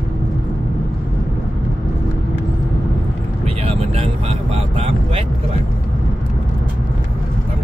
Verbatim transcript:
Bây giờ mình đang vào, vào tám quét các bạn.